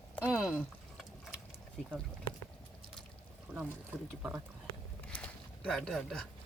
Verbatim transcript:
Hmm. Sih kau tu. Pulang terus cepat aku. Dah, dah, dah.